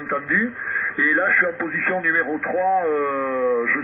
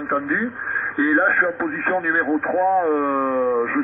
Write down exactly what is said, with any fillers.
Entendu. Et là, je suis en position numéro trois. Euh, je